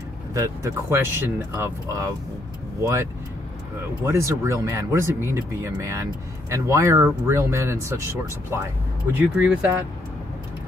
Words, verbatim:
the the question of uh, what uh, what is a real man? What does it mean to be a man? And why are real men in such short supply? Would you agree with that?